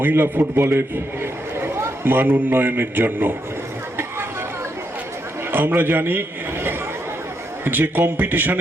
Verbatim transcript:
মহিলা ফুটবলের মান উন্নয়নের জন্য আমরা জানি যে কম্পিটিশন